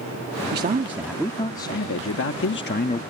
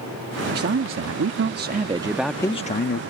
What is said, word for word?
Besides that, we felt savage about his trying to